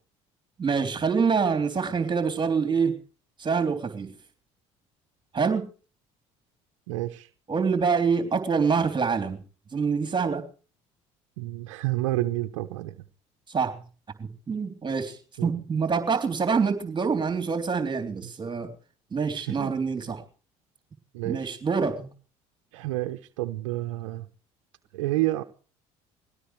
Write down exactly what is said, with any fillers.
ماشي، خلينا نسخن كده بسؤال ايه سهل وخفيف. حلو. ماشي. قول لي بقى ايه اطول نهر في العالم؟ اظن إن دي سهله. نهر النيل طبعا يعني. صح. ماشي. ما توقعتش بصراحه ان انت تجاوب مع انه سؤال سهل يعني، بس آه، ماشي، نهر النيل صح. ماشي ماشي. دورك. ماشي طب، آه، ايه هي